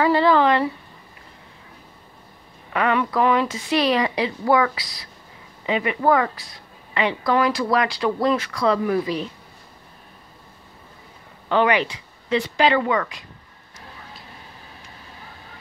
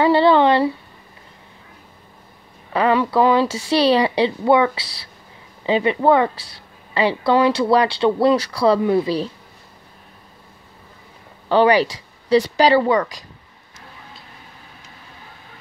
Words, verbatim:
Turn it on. I'm going to see if it works. If it works, I'm going to watch the Winx Club movie. Alright, this better work.